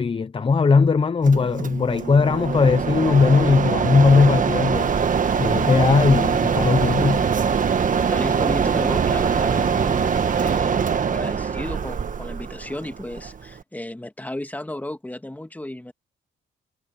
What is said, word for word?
Y estamos hablando, hermano, cua- por ahí cuadramos para ver si nos vemos y jugamos un par de partidas de, de G T A y, y Call of Duty. Listo, listo, mejor, la verdad, eh, agradecido con, con la invitación y pues eh, me estás avisando, bro, cuídate mucho y me